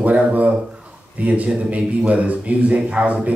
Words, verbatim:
Whatever the agenda may be, whether it's music, how's it been